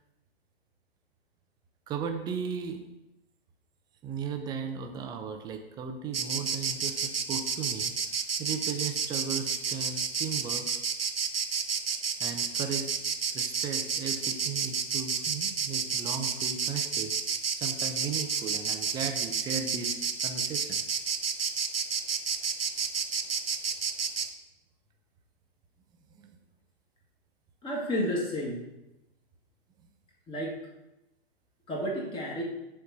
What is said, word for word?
Kabaddi near the end of the hour, like Kabaddi is more than just a sport to me. It represents struggle, strength, teamwork, and courage, respect, everything is to make long feel connected, sometimes meaningful, and I'm glad we shared this conversation. I feel the same. Like Kabaddi carry